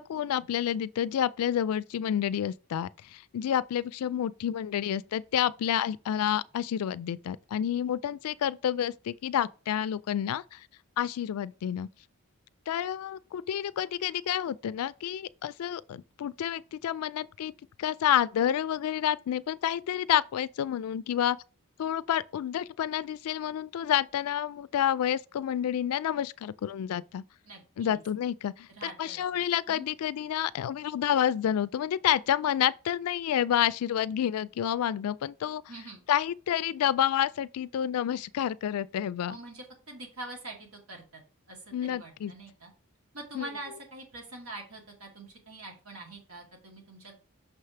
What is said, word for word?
कोण आपल्याला देतं, जे आपल्या जवळची मंडळी असतात, जी आपल्यापेक्षा मोठी मंडळी असतात, ते आपल्याला आशीर्वाद देतात आणि मोठ्यांचे कर्तव्य असते, की धाकट्या लोकांना आशीर्वाद देणं. तर अ, कुठे कधी-कधी काय होतं ना, की असं अ, पुढच्या व्यक्तीच्या मनात काही तितकासा आदर वगैरे राहत नाही, पण काहीतरी दाखवायचं म्हणून किंवा थोडंफार उद्धटपणा दिसेल म्हणून तो जाताना त्या वयस्क मंडळींना नमस्कार करून जाता जातो, नक्कीच. नाही का? तर राहतं अशा असं. वेळेला कधी-कधी ना अ, विरोधाभास जाणवतो. म्हणजे त्याच्या मनात तर नाहीये बा आशीर्वाद घेणं किंवा मागणं, पण तो हं, हं. काहीतरी दबावासाठी तो नमस्कार करत आहे बा. मग म्हणजे फक्त दिखाव्यासाठी तो करतात, असं तरी वाटतं नाही नक्कीच. का? मग हं, तुम्हाला हं. असं काही प्रसंग आठवतो का? तुमची काही आठवण आहे का? का तुम्ही तुमच्या